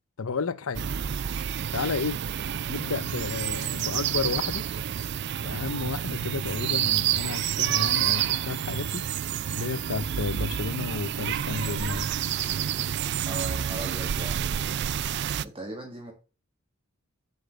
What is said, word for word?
طب اقول لك حاجه، تعالى ايه، نبدا ب- باكبر واحده واهم واحده كده تقريبا انا عشتها يعني او شفتها في حياتي، اللي هي بتاعت برشلونه وباريس سان جيرمان. اه يا نهار ابيض، ده تقريبا دي